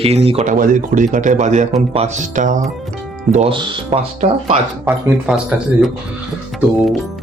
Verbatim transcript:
খেয়ে নিই। কটা বাজে ঘড়ি কাটায় বাজে এখন পাঁচটা দশ, পাঁচটা পাঁচ পাঁচ মিনিট ফার্স্ট আছে। তো